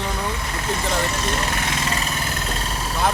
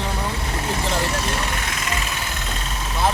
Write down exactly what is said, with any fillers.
గుర్తించిన వ్యక్తి